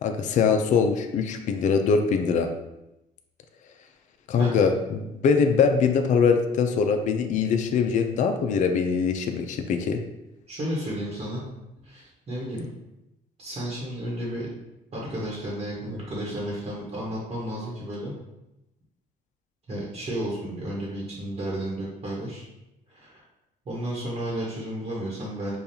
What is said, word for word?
Kanka seansı olmuş üç bin lira dört bin lira. Kanka benim ben birine para verdikten sonra beni iyileştirebileceğim ne yapabilirim beni iyileştirmek için peki? Şöyle söyleyeyim sana. Ne bileyim, sen şimdi önce bir arkadaşlarına, yakın arkadaşlarına falan anlatman lazım ki böyle. Ya şey olsun, bir önce bir için derdini dök, paylaş. Ondan sonra hala çözüm bulamıyorsan belki